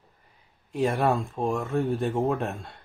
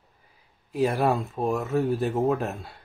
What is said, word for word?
eran på Rudegården.